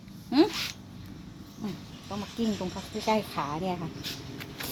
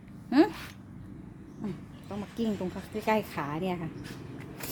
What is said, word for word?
ต้องมากิ้งตรงใกล้ๆขาเนี่ยค่ะ